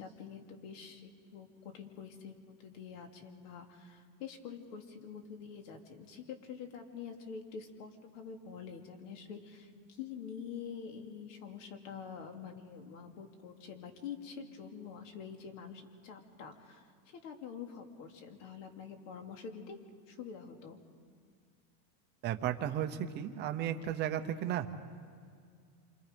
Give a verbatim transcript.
আপনি কিন্তু বেশ একটু কঠিন পরিস্থিতির মধ্যে দিয়ে আছেন বা বেশ কঠিন পরিস্থিতির মধ্যে দিয়ে যাচ্ছেন। সেক্ষেত্রে যদি আপনি আসলে একটু স্পষ্টভাবে বলেন যে আপনি আসলে কি নিয়ে এই সমস্যাটা মানে আ বোধ করছেন বা কিসের জন্য আসলে এই যে মানসিক চাপটা সেটা আপনি অনুভব করছেন, তাহলে আপনাকে পরামর্শ দিতে একটু সুবিধা হতো। ব্যাপারটা হয়েছে কি, আমি একটা জায়গা থেকে না